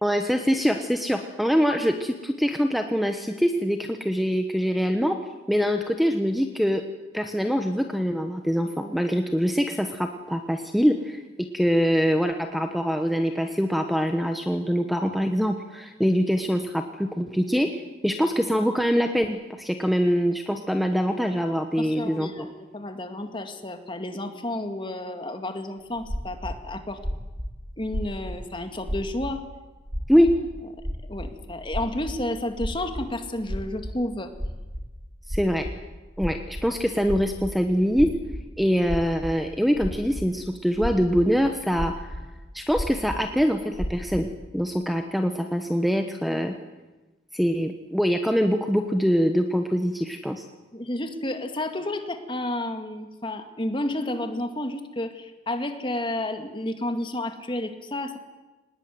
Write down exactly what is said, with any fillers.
Ouais, ça c'est sûr, c'est sûr. En vrai, moi, je, tu- toutes les craintes là qu'on a citées, c'est des craintes que j'ai que j'ai réellement. Mais d'un autre côté, je me dis que personnellement, je veux quand même avoir des enfants, malgré tout. Je sais que ça sera pas facile et que voilà, par rapport aux années passées ou par rapport à la génération de nos parents, par exemple, l'éducation elle sera plus compliquée. Mais je pense que ça en vaut quand même la peine parce qu'il y a quand même, je pense, pas mal d'avantages à avoir Bien des, sûr, des oui, il y a enfants. il y a pas mal d'avantages. Ça. Enfin, les enfants ou euh, avoir des enfants, ça pas- pas- apporte une, euh, enfin, une sorte de joie. Oui, Ouais. Enfin, et en plus, euh, ça te change comme personne, je, je trouve. c'est vrai. Ouais, je pense que ça nous responsabilise. Et, euh, et oui, comme tu dis, c'est une source de joie, de bonheur. Ça, je pense que ça apaise en fait la personne dans son caractère, dans sa façon d'être. euh, c'est, ouais, il y a quand même beaucoup, beaucoup de, de points positifs, je pense. C'est juste que ça a toujours été un- enfin, une bonne chose d'avoir des enfants, juste que avec euh, les conditions actuelles et tout ça,